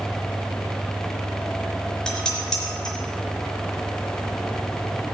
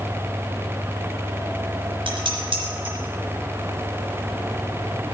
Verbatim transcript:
(no speech)